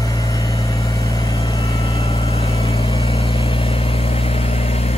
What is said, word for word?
(no speech)